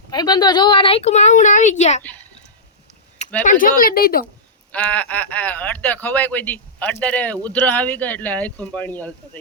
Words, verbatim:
ભાઈ બંધો જોવા નાઈકમાં આવું આવી ગયા ભાઈ ચોકલેટ દઈ દો આ આ અડધા ખવાય કોઈ દી અડધા ઉધર આવી ગયા એટલે આંખમાં પાણી હાલતા